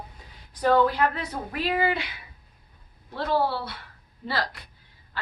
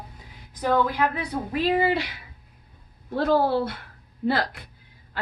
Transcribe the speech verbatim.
So we have this weird little nook